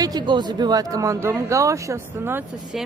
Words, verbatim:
Эти голы забивает команда МГАО. Сейчас становится семь.